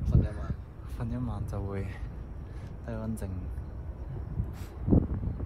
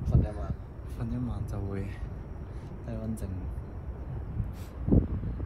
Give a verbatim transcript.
瞓一晚，瞓一晚就會低溫症。